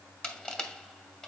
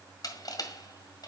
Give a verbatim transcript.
(no speech)